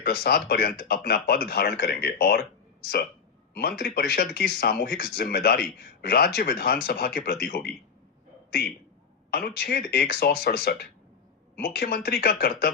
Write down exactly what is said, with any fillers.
प्रसाद पर्यंत अपना पद धारण करेंगे और स मंत्री परिषद की सामूहिक जिम्मेदारी राज्य विधानसभा के प्रति होगी। तीन अनुच्छेद एक सौ सड़सठ मुख्यमंत्री का कर्तव्य